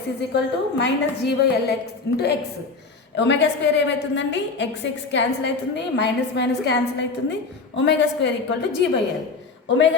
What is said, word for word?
is equal to minus g by l x into x. Omega square ఏమవుతుందండి, X X cancel అవుతుంది, minus minus cancel అవుతుంది, omega square equal to G by L. Omega